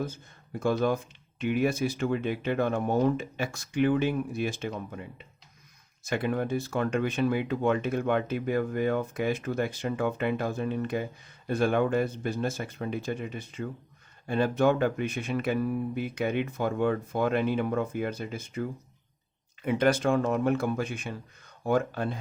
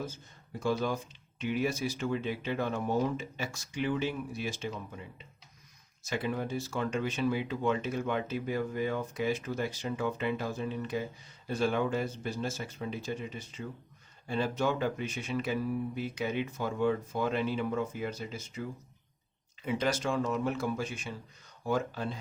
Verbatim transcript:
because of T D S is to be deducted on amount excluding G S T component. Second one is contribution made to political party by way of cash to the extent of ten thousand in cash is allowed as business expenditure. It is true. An absorbed appreciation can be carried forward for any number of years. It is true. Interest on normal composition or unhedged